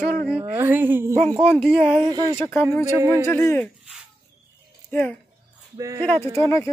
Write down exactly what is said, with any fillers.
muncul, bangkon dia, kau isu kamu isu muncul dia. Ya, kita tu tu nak